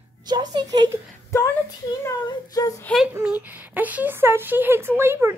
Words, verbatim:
Jessie Cake, Donatina just hit me, and she said she hates Labor